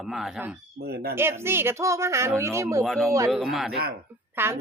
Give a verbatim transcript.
มาทั้งมื้อนั้น เอฟ ซี ก็โทรมาหาหนูอยู่ที่มือป่วนน้องเบอร์ก็มาดิถาม